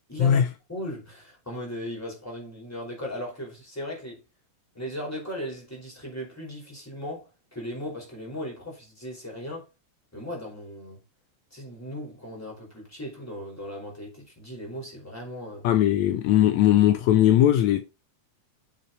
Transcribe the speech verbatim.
Il a la Ouais. rouge. En mode, euh, il va se prendre une, une heure de colle. Alors que c'est vrai que les, les heures de colle, elles étaient distribuées plus difficilement que les mots, parce que les mots, les profs, ils se disaient c'est rien. Mais moi, dans mon. Tu sais, nous, quand on est un peu plus petit et tout, dans, dans la mentalité, tu te dis les mots, c'est vraiment. euh, Ah, mais mon, mon, mon premier mot, je l'ai